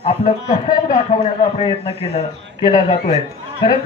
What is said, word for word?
आपलं कसब दाखवण्याचा प्रयत्न केलं केला जातोय. खरंच